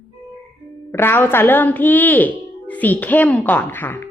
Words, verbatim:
เราจะเริ่มที่สีเข้มก่อนค่ะ